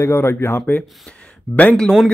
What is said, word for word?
और अब यहाँ पे बैंक लोन